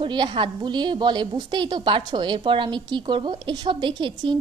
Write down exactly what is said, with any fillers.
শরীরে হাত বুলিয়ে বলে, বুঝতেই তো পারছো এরপর আমি কি করব। এসব দেখে চিন